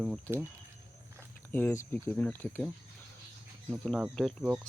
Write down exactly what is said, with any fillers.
এই মুহূর্তে ASB cabinet থেকে নতুন আপডেট বক্স